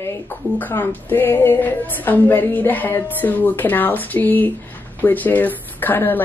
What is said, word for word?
Hey, cool confidence. I'm ready to head to Canal Street, which is kind of like